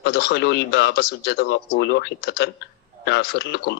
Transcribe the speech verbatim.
ഫദ്ഖുലുൽ ബാബ സുജ്ജദൻ വഖൂലു ഹിത്തതൻ നഗ്ഫിർ ലക്കും.